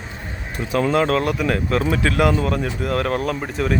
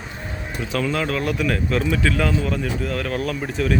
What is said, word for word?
തമിഴ്നാട് വെള്ളത്തിന് പെർമിറ്റ് ഇല്ല എന്ന് പറഞ്ഞിട്ട് അവരെ വെള്ളം പിടിച്ചവരെ